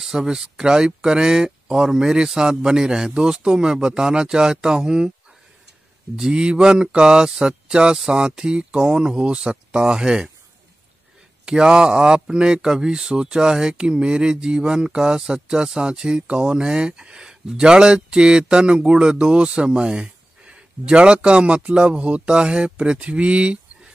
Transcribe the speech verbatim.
Subscribe करें और मेरे साथ बने रहें। दोस्तों, मैं बताना चाहता हूं, जीवन का सच्चा साथी कौन हो सकता है? क्या आपने कभी सोचा है कि मेरे जीवन का सच्चा साथी कौन है? जड़ चेतन गुण दोषमय। जड़ का मतलब होता है पृथ्वी,